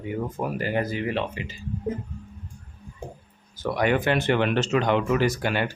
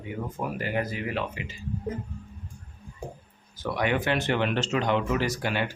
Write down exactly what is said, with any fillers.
Vivo phone, then guys we will off it. So I hope friends you have understood how to disconnect